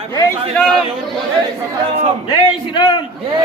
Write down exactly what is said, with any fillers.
Jai Sriram Jai Sriram Jai Sriram.